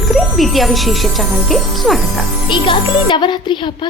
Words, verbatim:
ಶ್ರೀ ವಿದ್ಯಾವಿಶೇಷ ಚಾನಲ್ಗೆ ಸ್ವಾಗತ. ಈಗಾಗಲೇ ನವರಾತ್ರಿ ಹಬ್ಬ